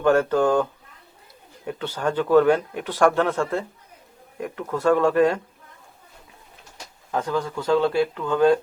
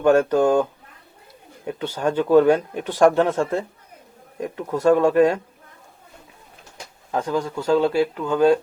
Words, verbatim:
পারে, তো একটু সাহায্য করবেন, একটু সাবধানের সাথে। একটু খোসাগুলোকে আশেপাশে খোসাগুলোকে একটুভাবে